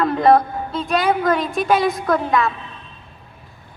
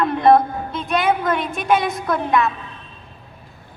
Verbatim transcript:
విజయం గురించి తెలుసుకుందాం.